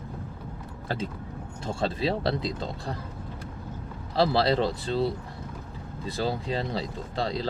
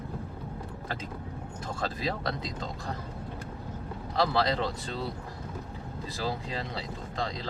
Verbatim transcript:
adik thọ khat viau kan ti to kha ama ero chu izong hian ngai to ta ila